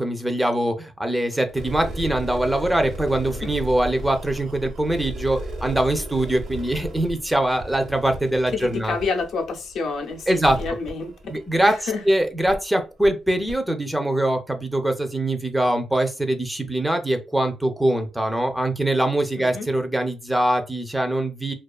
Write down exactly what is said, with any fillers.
Poi mi svegliavo alle sette di mattina, andavo a lavorare e poi quando finivo alle quattro cinque del pomeriggio andavo in studio e quindi iniziava l'altra parte della Ti giornata. dedicavi alla tua passione, sì, Esatto. G finalmente. grazie grazie a quel periodo diciamo che ho capito cosa significa un po' essere disciplinati e quanto conta, no, anche nella musica Mh-mh. essere organizzati, cioè non vi